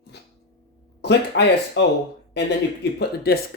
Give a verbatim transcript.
click I S O, and then you, you put the disc